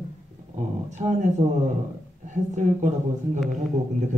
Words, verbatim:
어, 차 안에서 했을 거라고 생각을 하고 근데 그